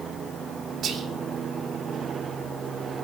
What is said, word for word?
T.